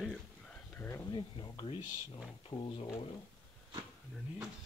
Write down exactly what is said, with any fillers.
Apparently, no grease, no pools of oil underneath.